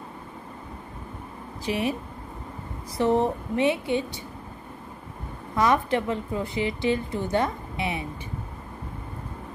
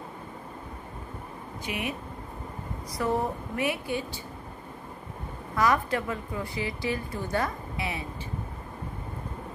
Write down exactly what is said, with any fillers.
chain. So make it half double crochet till to the end.